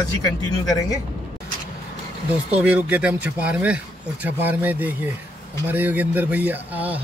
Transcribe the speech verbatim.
जी continue करेंगे। दोस्तों अभी रुक गए थे हम छपार में, और छपार में देखिए हमारे योगेंद्र भैया, आ